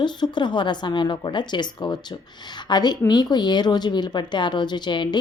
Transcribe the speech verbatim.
శుక్రహోర సమయంలో కూడా చేసుకోవచ్చు. అది మీకు ఏ రోజు వీలు పడితే ఆ రోజు చేయండి.